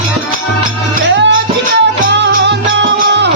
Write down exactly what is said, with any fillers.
(no speech)